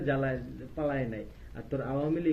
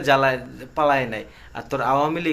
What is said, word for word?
জ্বালায় পালায় নাই। আর তোর আওয়ামী লীগ